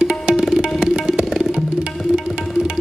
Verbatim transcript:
(no speech)